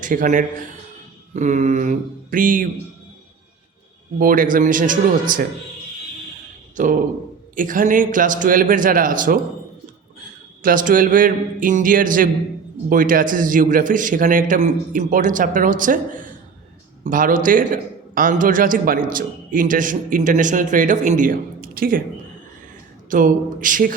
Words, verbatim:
সেখানের pre board examination শুরু হচ্ছে। তো এখানে ক্লাস টুয়েলভের যারা আছো, ক্লাস টুয়েলভের ইন্ডিয়ার যে বইটা আছে জিওগ্রাফির, সেখানে একটা ইম্পর্টেন্ট চ্যাপ্টার হচ্ছে ভারতের আন্তর্জাতিক বাণিজ্য, ইন্টারন্যাশনাল ট্রেড অফ ইন্ডিয়া। ঠিক আছে, তো সেখানে